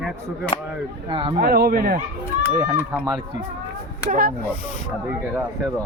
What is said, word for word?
একশো কে হয় আমি হবে না এই হানি থাম মারছি